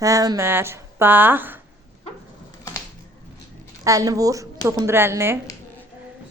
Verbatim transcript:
Hə Ömər, bax. Əlini vur, toxundur əlini.